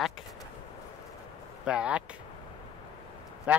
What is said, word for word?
back, back.